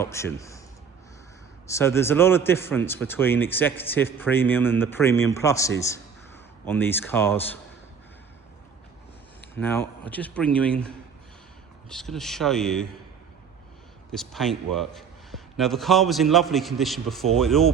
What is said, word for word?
option. So there's a lot of difference between executive, premium and the premium pluses on these cars. Now I'll just bring you in, I'm just going to show you this paintwork. Now the car was in lovely condition before, it all